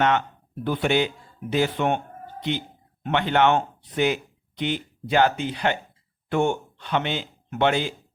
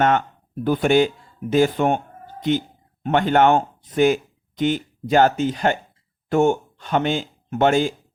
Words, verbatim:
दूसरे देशों की महिलाओं से की जाती है तो हमें बड़े